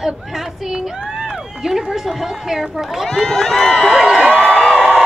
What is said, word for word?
of passing universal health care for all people in California.